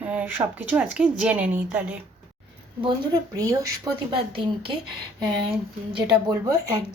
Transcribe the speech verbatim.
সব কিছু আজকে জেনে নিই। তাহলে বন্ধুরা, বৃহস্পতিবার দিনকে যেটা বলবো, এক